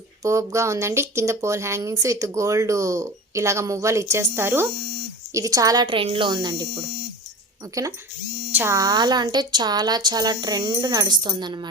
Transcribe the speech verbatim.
సూపర్గా ఉందండి. కింద పోల్ హ్యాంగింగ్స్ విత్ గోల్డ్ ఇలాగ మువ్వలు ఇచ్చేస్తారు. ఇది చాలా ట్రెండ్లో ఉందండి ఇప్పుడు. ఓకేనా, చాలా అంటే చాలా చాలా ట్రెండ్ నడుస్తుంది అన్నమాట.